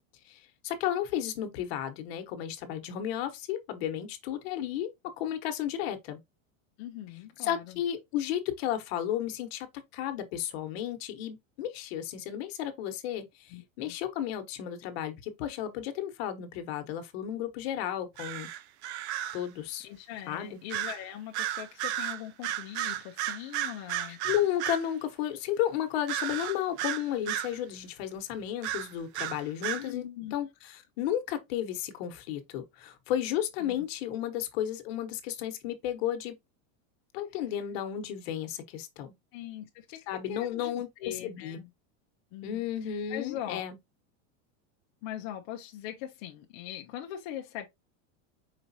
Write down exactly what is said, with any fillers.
Só que ela não fez isso no privado, né, e como a gente trabalha de home office, obviamente tudo é ali uma comunicação direta. Uhum, Só claro. que o jeito que ela falou, me senti atacada pessoalmente e mexeu, assim, sendo bem sincera com você, mexeu com a minha autoestima do trabalho, porque, poxa, ela podia ter me falado no privado, ela falou num grupo geral com todos, E já é sabe. e já é uma pessoa que você tem algum conflito, assim, ou não? Nunca, nunca, foi sempre uma colega de trabalho normal, comum, a gente se ajuda, a gente faz lançamentos do trabalho juntas, Uhum. então nunca teve esse conflito. Foi Uhum. justamente uma das coisas uma das questões que me pegou de tô entendendo da onde vem essa questão, Sim, o que que tá sabe, não querendo não dizer, percebi. né. Uhum. Mas Uhum, ó é. mas ó, posso te dizer que assim, eh, quando você recebe